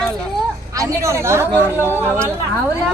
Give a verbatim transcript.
అన్ని రోజులు